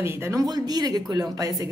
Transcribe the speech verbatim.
vita. Non vuol dire che quello è un paese che